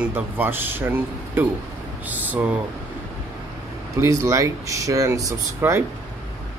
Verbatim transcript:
the version two. So please like, share and subscribe.